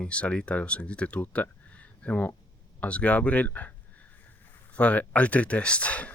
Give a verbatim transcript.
in salita le ho sentite tutte. Siamo a Sgabriel a fare altri test.